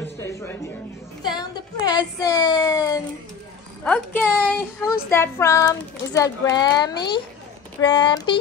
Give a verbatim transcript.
Stays right here. Found the present. Okay, who's that from? Is that Grammy? Grampy?